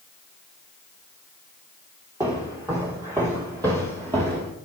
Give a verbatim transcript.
(no speech)